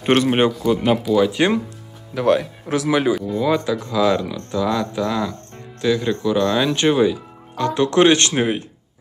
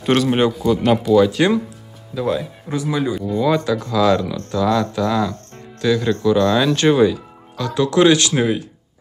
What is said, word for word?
Ту розмальовку на потім. Давай, розмалюй. О, так гарно. Та-та. Тигрик оранжевий, а то коричневий.